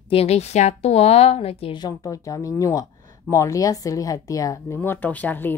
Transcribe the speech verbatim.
tiền cái xa tua nó chỉ trong tôi cho mình nhọ mỏ lia xử lý hạt tiền nếu mua trâu xa lì